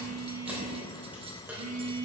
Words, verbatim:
(no speech)